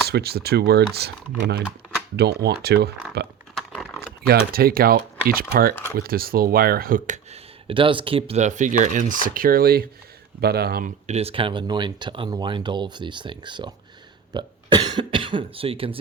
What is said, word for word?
switch the two words when I don't want to, but you gotta take out each part with this little wire hook. It does keep the figure in securely, but um, it is kind of annoying to unwind all of these things. So, but so you can see